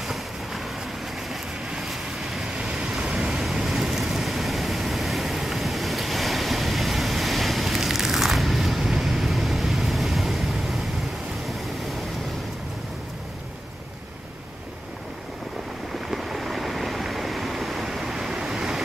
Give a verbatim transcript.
(no speech)